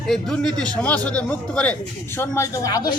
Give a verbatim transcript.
এই দুর্নীতি সমাজ হতে মুক্ত করে সম্মানিত আদর্শ